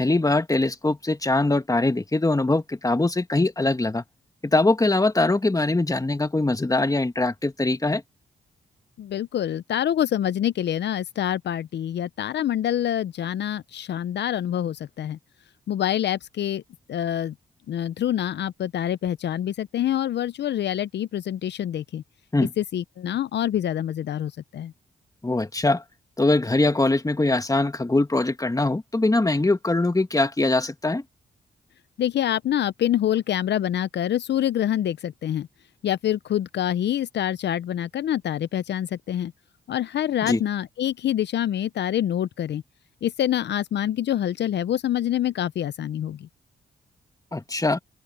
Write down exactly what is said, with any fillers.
पहली बार टेलीस्कोप से चांद और तारे देखे तो अनुभव किताबों से कहीं अलग लगा। किताबों के अलावा तारों के बारे में जानने का कोई मजेदार या इंटरेक्टिव तरीका है? बिल्कुल, तारों को समझने के लिए ना स्टार पार्टी या तारामंडल जाना शानदार अनुभव हो सकता है। मोबाइल ऐप्स के अ, अ, थ्रू ना आप तारे पहचान भी सकते हैं और वर्चुअल रियलिटी प्रेजेंटेशन देखें। हम्म। इससे सीखना और भी ज़्यादा मज़ेदार हो सकता है। वो अच्छा। तो अगर घर या कॉलेज में कोई आसान खगोल प्रोजेक्ट करना हो तो बिना महंगे उपकरणों के क्या किया जा सकता है? देखिए, आप ना पिन होल कैमरा बनाकर सूर्य ग्रहण देख सकते हैं या फिर खुद का ही स्टार चार्ट बनाकर ना तारे पहचान सकते हैं। और हर रात जी। ना एक ही दिशा में तारे नोट करें। इससे ना आसमान की जो हलचल है वो समझने में काफ़ी आसानी होगी। अच्छा।